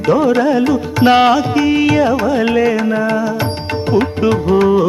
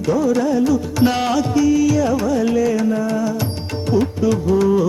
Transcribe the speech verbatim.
దొరలు నాకియవలెనా పుట్టుభూ